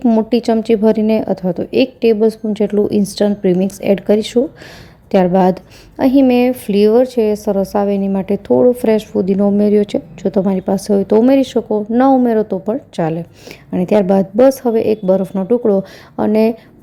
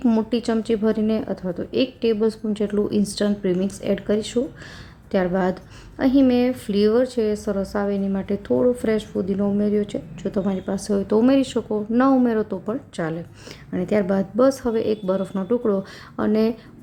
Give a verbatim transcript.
મોટી ચમચી ભરીને અથવા તો એક ટેબલ સ્પૂન જેટલું ઇન્સ્ટન્ટ પ્રીમિક્સ એડ કરીશું. ત્યારબાદ અહીં મેં ફ્લેવર છે એ સરસ આવે એની માટે થોડો ફ્રેશ ફુદીનો ઉમેર્યો છે. જો તમારી પાસે હોય તો ઉમેરી શકો, ન ઉમેરો તો પણ ચાલે. અને ત્યારબાદ બસ હવે એક બરફનો ટુકડો અને